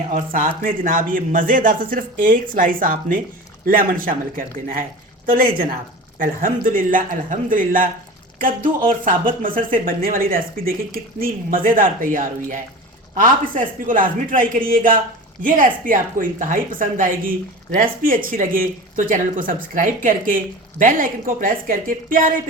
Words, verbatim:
और साथ में जनाब ये मज़ेदार से सिर्फ एक स्लाइस आपने लेमन शामिल कर देना है। तो ले जनाब, अल्हम्दुलिल्लाह अल्हम्दुलिल्लाह, कद्दू और साबुत मसर से बनने वाली रेसिपी देखिए कितनी मज़ेदार तैयार हुई है। आप इस रेसिपी को लाजमी ट्राई करिएगा, ये रेसिपी आपको इंतहाई पसंद आएगी। रेसिपी अच्छी लगे तो चैनल को सब्सक्राइब करके बेल आइकन को प्रेस करके प्यारे